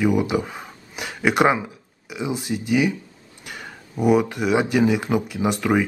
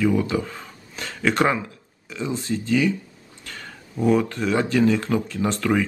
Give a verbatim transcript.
диодов. Экран эл си ди. Вот, отдельные кнопки настройки.